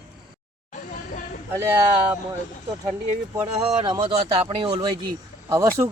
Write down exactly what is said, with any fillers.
અલ્યા તો ઠંડી એવી પડે હોય ને આમાં તો તાપણી ઓલવાઈ ગઈ. હવે શું